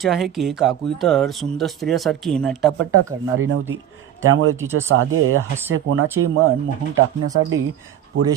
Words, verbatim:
आहे की काकू इतर सुंदर स्त्रियासारखी नट्टापट्टा करणारी नव्हती, त्यामुळे तिचे साधे हास्य कोणाचेही मन मोहून टाकण्यासाठी पुरेसे